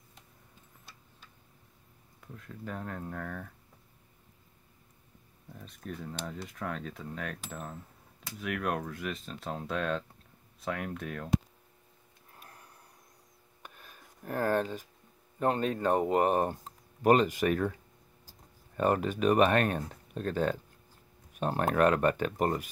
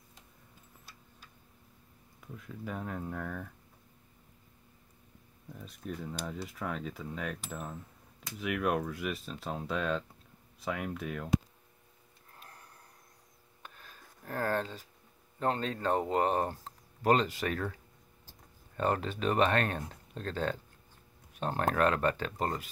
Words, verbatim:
Push it down in there. That's good enough. Just trying to get the neck done. Zero resistance on that. Same deal. Yeah, just don't need no uh, bullet seeder. I'll just do it by hand. Look at that. Something ain't right about that bullet